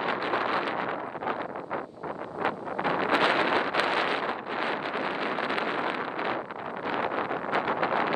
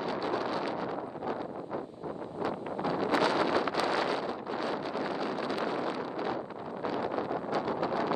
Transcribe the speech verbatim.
(no speech)